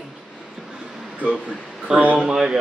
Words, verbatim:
Go for Oh my god.